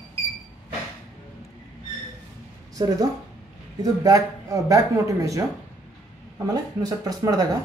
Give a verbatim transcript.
Sir ಇದು ಇದು back back ಮೋಟ್ image. ಆಮೇಲೆ ಇನ್ನು ಸ್ವಲ್ಪ ಪ್ರೆಸ್ ಮಾಡಿದಾಗ